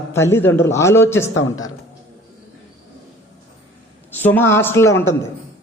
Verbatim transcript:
తల్లిదండ్రులు ఆలోచిస్తూ ఉంటారు. సుమ హాస్టల్లో ఉంటుంది.